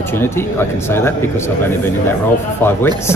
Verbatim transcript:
Opportunity, I can say that because I've only been in that role for five weeks.